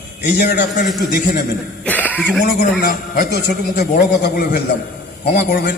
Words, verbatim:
এই জায়গাটা আপনারা একটু দেখে নেবেন, কিছু মনে করেন না, হয়তো ছোট মুখে বড় কথা বলে ফেললাম, ক্ষমা করবেন।